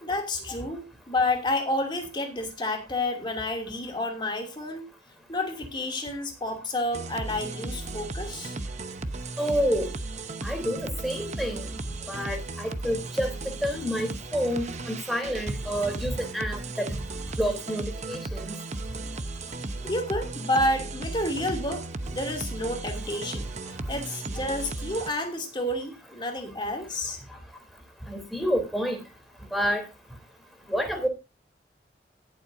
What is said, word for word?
That's true, but I always get distracted when I read on my phone. Notifications pops up and I lose focus. Oh, I do the same thing, but I could just turn my phone on silent or use an app that blocks notifications. You could, but with a real book, there is no temptation. It's just you and the story, nothing else. I see your point, but what about